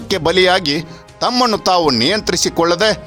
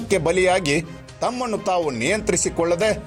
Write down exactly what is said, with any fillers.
ಗೆ ಬಲಿಯಾಗಿ ತಮ್ಮನ್ನು ತಾವು ನಿಯಂತ್ರಿಸಿಕೊಳ್ಳದೆ